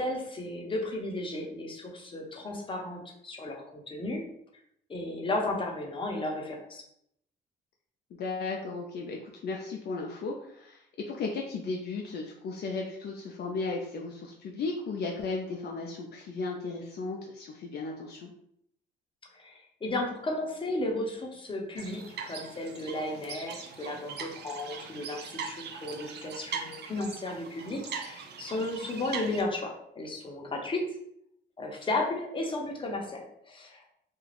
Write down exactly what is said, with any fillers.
C'est de privilégier des sources transparentes sur leur contenu et leurs intervenants et leurs références. D'accord, OK. Bah, écoute, merci pour l'info. Et pour quelqu'un qui débute, tu conseillerais plutôt de se former avec ces ressources publiques ou il y a quand même des formations privées intéressantes si on fait bien attention? Eh bien, pour commencer, les ressources publiques comme celles de l'A N R, de la Banque de France ou de l'Institut pour l'éducation financière du public sont souvent le meilleur choix. Elles sont gratuites, euh, fiables et sans but commercial.